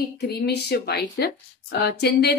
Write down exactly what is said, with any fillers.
creamish white Chanderi